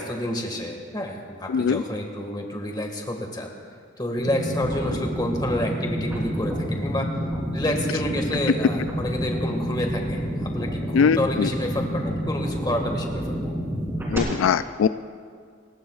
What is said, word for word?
তো দিন শেষে হ্যাঁ আপনি যখন একটু একটু রিল্যাক্স হতে চান, তো রিল্যাক্স হওয়ার জন্য আসলে কোন ধরনের অ্যাক্টিভিটিগুলি করে থাকেন? কিংবা রিল্যাক্সের জন্য আসলে অনেকে তো এরকম ঘুমিয়ে থাকে। আপনারা কি ঘুমটা অনেক বেশি প্রেফার করেন, কোনো কিছু করাটা বেশি প্রেফার করেন? না, ঘুম